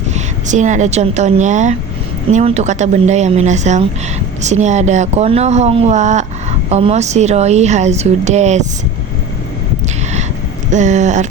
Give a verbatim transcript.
Di sini ada contohnya. Ini untuk kata benda ya minasang. Di sini ada kono hong wa omoshiroi hazu desu. Uh,